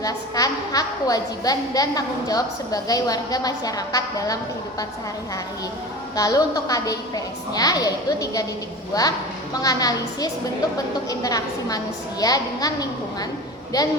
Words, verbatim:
Jelaskan hak, kewajiban, dan tanggung jawab sebagai warga masyarakat dalam kehidupan sehari-hari. Lalu untuk K D I P S-nya yaitu tiga titik dua, menganalisis bentuk-bentuk interaksi manusia dengan lingkungan dan